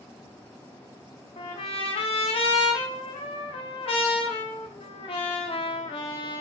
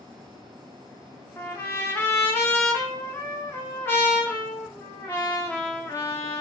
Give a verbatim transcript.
(no speech)